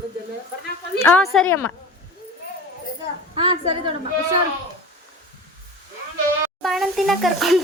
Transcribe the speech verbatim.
ಸರಿ ಅಮ್ಮ. ಹಾ ಸರಿ ದೊಡ್ಡಮ್ಮ, ಹುಷಾರು. ಬಾಣಂತಿನ ಕರ್ಕೊಂಡು